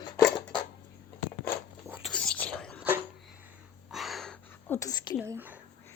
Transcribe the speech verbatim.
otuz kiloyum. otuz kiloyum.